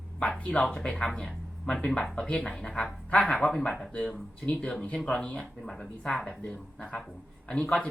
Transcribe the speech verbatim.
บัตรที่เราจะไปทำเนี่ยมันเป็นบัตรประเภทไหนนะครับถ้าหากว่าเป็นบัตรแบบเดิมชนิดเดิมอย่างเช่นกรณีเป็นบัตรแบบวีซ่าแบบเดิมนะครับผมอันนี้ก็จะ